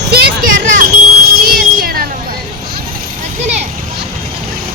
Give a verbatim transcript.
CSK சிஎஸ்கேடா நம்ம அச்சனே